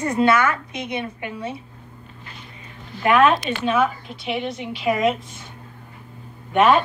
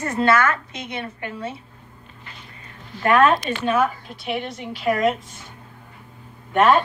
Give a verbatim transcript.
This is not vegan friendly. That is not potatoes and carrots. That